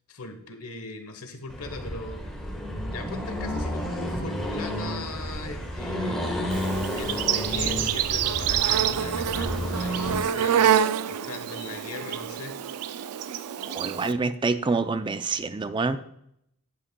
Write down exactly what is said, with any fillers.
Full, eh, no sé si full plata, pero ya ponte en casa así como full plata, experiencia, en la guerra, no sé. O igual me estáis como convenciendo, weón.